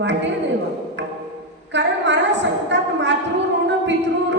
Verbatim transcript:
वाटे देवा, कारण मारा संतान मातृ ऋण पितृ